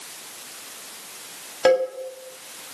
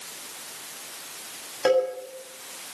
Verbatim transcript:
(no speech)